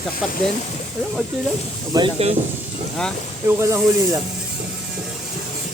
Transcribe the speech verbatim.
Sapat din? Alam, okay lang. Mabait kayo. Ha? Ewan ka lang huli lang.